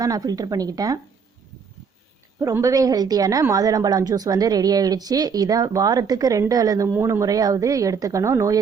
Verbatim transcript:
நான் ஃபில்டர் பண்ணிக்கிட்டேன். ரொம்பவே ஹெல்த்தியான மாதுளம்பழம் ஜூஸ் வந்து ரெடி ஆகிடுச்சு. இதை வாரத்துக்கு ரெண்டு அல்லது மூணு முறையாவது எடுத்துக்கணும். நோய்